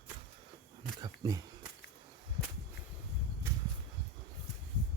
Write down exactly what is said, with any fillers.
นะครับนี่